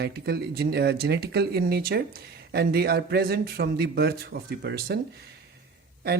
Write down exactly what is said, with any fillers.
gen, uh, genetical in nature, and they are present from the birth of the person. And